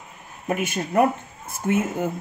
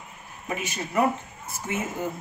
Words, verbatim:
but you should not squeeze uh,